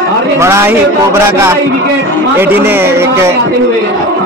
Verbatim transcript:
बड़ा ही कोबरा का एडी ने एक